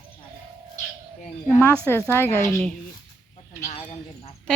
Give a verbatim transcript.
মাছের জায়গায় নেই।